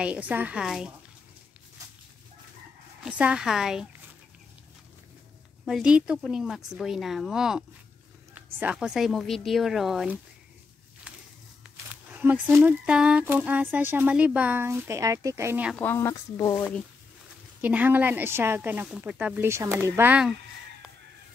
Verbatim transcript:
Usahay. Usahay. Maldito po ning Max Boy namo. So ako sa imo video ron. Magsunod ta kung asa siya malibang. Kay arte kay ni ako ang Max Boy. Kinahanglan na siya ganang komportable siya malibang.